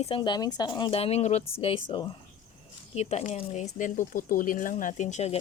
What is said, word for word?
Ang daming, ang daming roots guys. Oh. Kita niyan guys. Then puputulin lang natin siya guys.